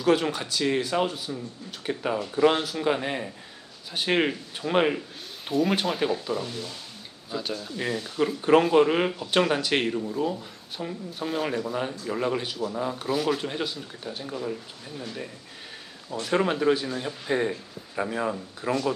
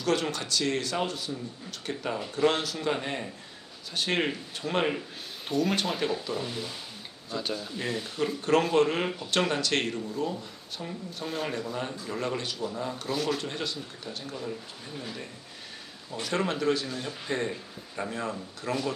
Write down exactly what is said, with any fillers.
누가 좀 같이 싸워줬으면 좋겠다. 그런 순간에 사실 정말 도움을 청할 데가 없더라고요. 음. 맞아요. 예, 그, 그런 거를 법정단체의 이름으로 성, 성명을 내거나 연락을 해주거나 그런 걸 좀 해줬으면 좋겠다 생각을 좀 했는데 어, 새로 만들어지는 협회라면 그런 것